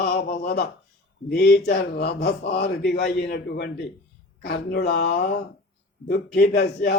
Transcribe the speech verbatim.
వసన నీచ రథసారథిగా అయినటువంటి కర్ణుడా దుఃఖితస్య